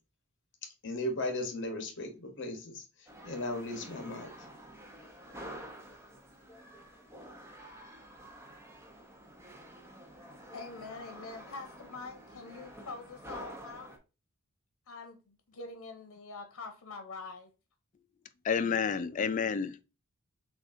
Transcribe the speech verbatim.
And everybody does in their respectable places. And I release my mic. Amen, amen. Pastor Mike, can you close us all out? I'm getting in the uh, car for my ride. Amen, amen.